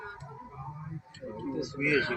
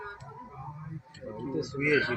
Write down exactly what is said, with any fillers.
শুয়েছি